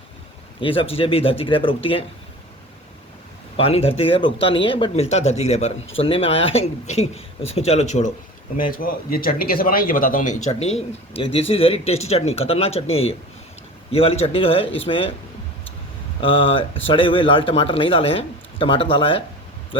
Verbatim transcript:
ये सब चीज़ें भी धरती ग्रह पर उगती हैं। पानी धरती ग्रह पर उगता नहीं है, बट मिलता धरती ग्रह पर, सुनने में आया है। चलो छोड़ो, तो मैं इसको ये चटनी कैसे बनाई ये बताता हूँ मैं। चटनी दिस इज़ वेरी टेस्टी चटनी, खतरनाक चटनी है ये। ये वाली चटनी जो है इसमें आ, सड़े हुए लाल टमाटर नहीं डाले हैं, टमाटर डाला है।